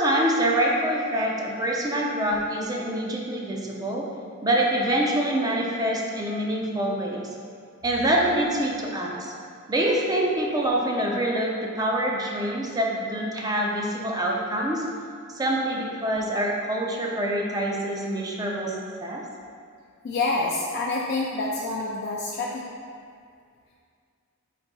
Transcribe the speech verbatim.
Sometimes the ripple effect of a smart growth isn't immediately visible, but it eventually manifests in meaningful ways. And that leads me to ask, do you think people often overlook the power of dreams that don't have visible outcomes simply because our culture prioritizes measurable success? Yes, and I think that's one of the strate-